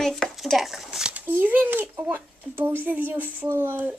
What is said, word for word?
my deck. Even both of you follow